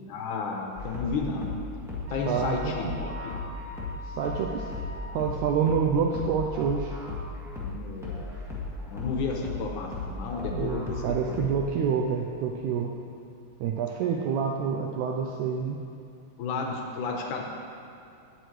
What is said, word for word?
Ah, eu não vi não. Tá em tá. site. Site eu falou no Globo Esporte hoje. Eu não vi essa informação não. Depois parece que bloqueou, velho. Bloqueou. Tem tá feio pro lado, pro lado do C I. Pro lado, pro lado de cá.